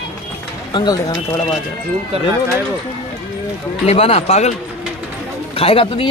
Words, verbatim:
Uncle दिखाना थोड़ा बात जूम कर रहा है वो ले बना पागल खाएगा तो नहीं।